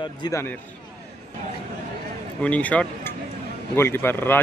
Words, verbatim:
জিদানের winning shot, goalkeeper রাজ।